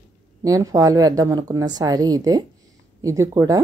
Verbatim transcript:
నేను ఫాల్ వేద్దాం అనుకున్న శారీ ఇదే. ఇది కూడా